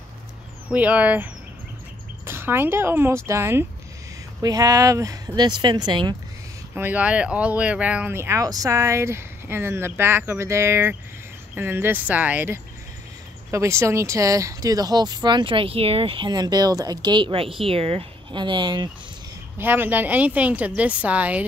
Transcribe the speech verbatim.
We are kind of almost done. We have this fencing, and we got it all the way around the outside, and then the back over there, and then this side. But we still need to do the whole front right here, and then build a gate right here. And then we haven't done anything to this side.